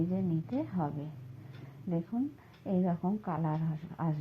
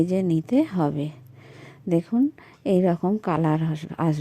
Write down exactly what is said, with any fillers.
ভেজে নিতে হবে। দেখুন এই রকম কালার আসবে।